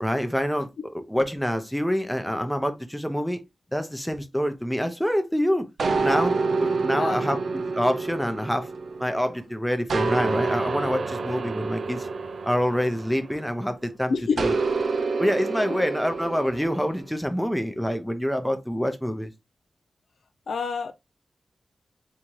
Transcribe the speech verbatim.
right? If I'm not watching a series, I, I'm about to choose a movie. That's the same story to me. I swear it to you. Now, now I have this option and I have my objective ready for night, right? I, I want to watch this movie when my kids are already sleeping. I will have the time to do it. But yeah, it's my way. I don't know about you. How would you choose a movie? Like when you're about to watch movies? Uh,